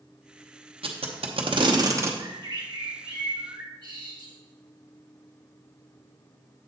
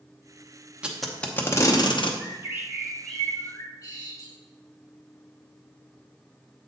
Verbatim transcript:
(no speech)